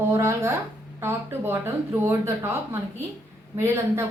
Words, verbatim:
ఓవరాల్గా top to bottom through out the top మనకి middle అంతా